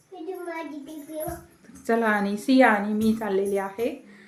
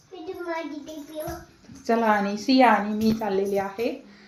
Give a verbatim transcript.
चला आणि सिया आणि मी चाललेली आहे